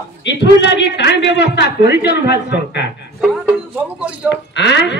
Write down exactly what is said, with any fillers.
इथु लागे काय व्यवस्था करिचन भाज सरकार सब करिचो आ